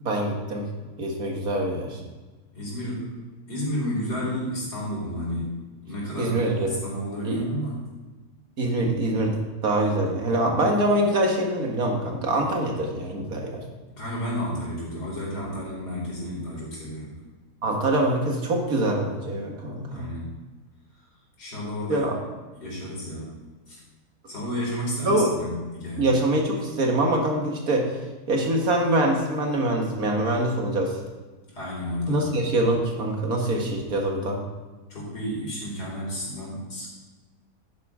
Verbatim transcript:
Ben gittim. İzmir güzel bir yer. İzmir İzmir mi güzel, İstanbul mu? Hani ne kadar İzmir, e, ıslanalı İ- bilmiyorum ama. İzmir, İzmir daha güzel. Hele bence ama en güzel şehir ne biliyor musun kanka? Antalya'dır ya en güzel yer. Kanka ben de Antalya'yı çok seviyorum. Özellikle Antalya'nın merkezini daha çok seviyorum. Antalya merkezi çok güzel bence ya kanka. Aynen. İnşallah orada Ya, yaşarız ya. Sen orada yaşamak ister misin o peki? yaşamayı çok isterim ama kanka işte ya şimdi sen mühendissin ben de mühendisim yani mühendis olacağız. Aynen öyle. Nasıl yaşayalım ki kanka? Nasıl yaşayacağız orada? Çok bir iş imkanı açısından